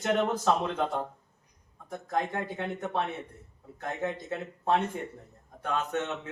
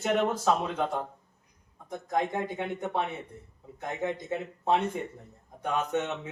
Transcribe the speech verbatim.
आश्चर्यावर सामोरे जातात. आता काही काही ठिकाणी तर पाणी येते, पण काही काही ठिकाणी पाणीच येत नाही. आता असं